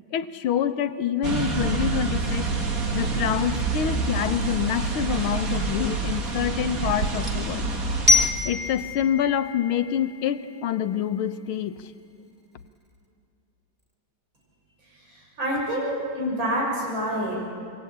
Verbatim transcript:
It shows that even in twenty twenty-six, the crown still carries a massive amount of weight in certain parts of the world. It's a symbol of making it on the global stage. I think that's why